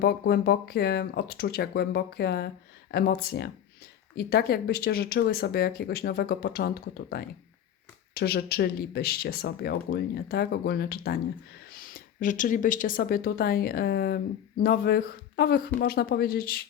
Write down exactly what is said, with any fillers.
głębokie odczucia, głębokie emocje. I tak jakbyście życzyły sobie jakiegoś nowego początku tutaj. Czy życzylibyście sobie ogólnie, tak? Ogólne czytanie. Życzylibyście sobie tutaj nowych, nowych, można powiedzieć,